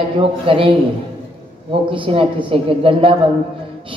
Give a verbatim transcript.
जो करेंगे वो किसी न किसी के गंडा बन